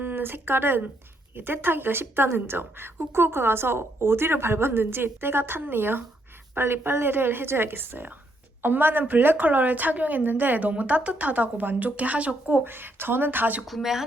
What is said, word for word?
색깔은 떼타기가 쉽다는 점. 후쿠오카 가서 어디를 밟았는지 때가 탔네요. 빨리 빨래를 해줘야겠어요. 엄마는 블랙 컬러를 착용했는데 너무 따뜻하다고 만족해 하셨고 저는 다시 구매한